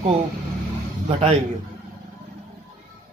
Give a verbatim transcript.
को घटाएंगे।